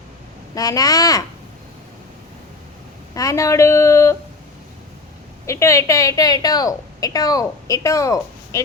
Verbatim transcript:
నానా నానోడు ఇటో ఇటో ఇటో ఇటో ఇటో ఇటో